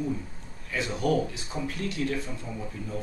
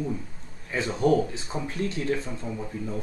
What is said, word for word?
Moon as a whole is completely different from what we know